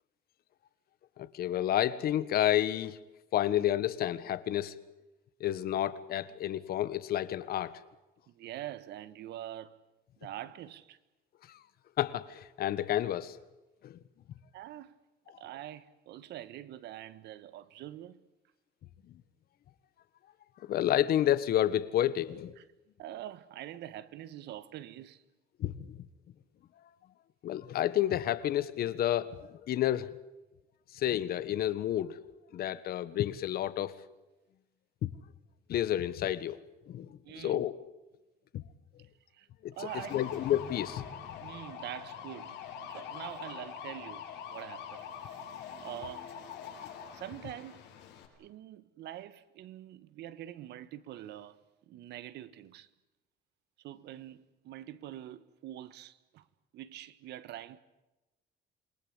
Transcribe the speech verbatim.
Okay, well, I think I finally understand happiness is not at any form, it's like an art. Yes, and you are the artist. And the canvas. Ah, I also agreed with that. And the observer. Well, I think that's you are a bit poetic. Uh, I think the happiness is often is. Well, I think the happiness is the inner saying, the inner mood that uh, brings a lot of pleasure inside you. Mm. So it's Ah, it's like the inner peace. mm, that's good. So now I'll, I'll tell you what happened. Um, Sometime in life, in we are getting multiple uh, negative things. So in multiple faults which we are trying